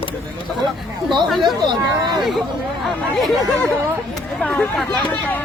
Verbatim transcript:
น้องไปเล่นก่อนนะ